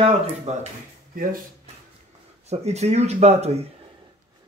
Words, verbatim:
Charge this battery, yes? So it's a huge battery.